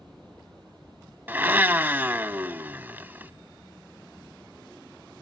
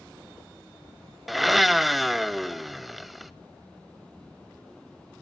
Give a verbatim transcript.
(no speech)